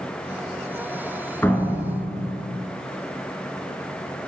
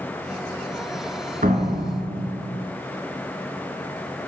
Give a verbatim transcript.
(no speech)